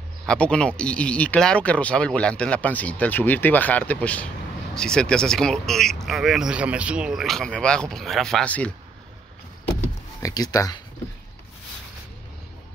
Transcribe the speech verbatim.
¿A poco no? Y, y, y claro que rozaba el volante en la pancita. El subirte y bajarte, pues sí sentías así como, uy, a ver, déjame subo, déjame bajo. Pues no era fácil. Aquí está.